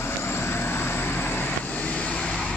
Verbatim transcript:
(no speech)